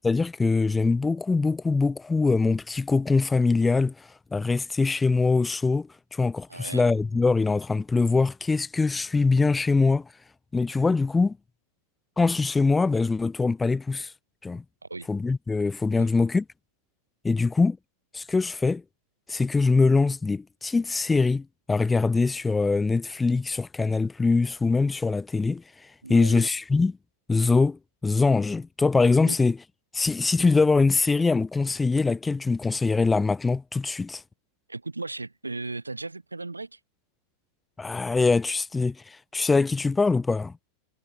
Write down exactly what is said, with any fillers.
C'est-à-dire que j'aime beaucoup, beaucoup, beaucoup euh, mon petit cocon familial, rester chez moi au chaud. Tu vois, encore plus là, dehors, il est en train de pleuvoir. Qu'est-ce que je suis bien chez moi. Mais tu vois, du coup, quand je suis chez moi, ben, je me tourne pas les pouces. Tu vois. Ah oui. Faut bien que, faut bien que je m'occupe. Et du coup, ce que je fais, c'est que je me lance des petites séries à regarder sur euh, Netflix, sur Canal+, ou même sur la télé. Et je suis aux anges. Toi, par exemple, c'est si, si tu devais avoir une série à me conseiller, laquelle tu me conseillerais là maintenant, tout de suite? Écoute, moi, je sais, euh, t'as déjà vu Prison Break? Ah, et, euh, tu sais, tu sais à qui tu parles ou pas?